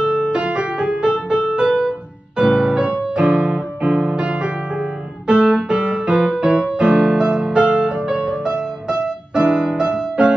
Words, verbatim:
(no speech)